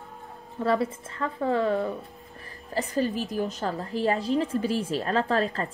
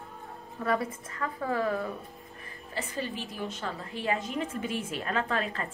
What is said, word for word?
الرابط تاعها في اسفل الفيديو ان شاء الله. هي عجينه البريزي على طريقتي.